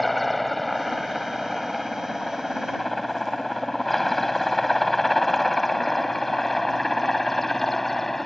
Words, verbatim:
(no speech)